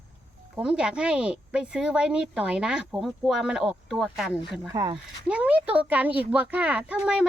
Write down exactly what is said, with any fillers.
ผมอยากให้ไปซื้อไว้นิดหน่อยนะผมกลัวมันออกตัวกันเพิ่นว่ายังมีตัวกันอีกบ่ค่ะทำไม